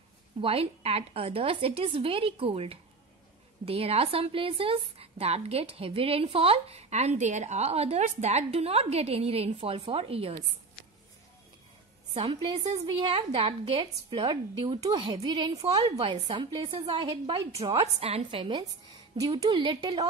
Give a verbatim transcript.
while at others it is very cold. There are some places that get heavy rainfall and there are others that do not get any rainfall for years. Some places we have that gets flood due to heavy rainfall, while some places are hit by droughts and famines due to little or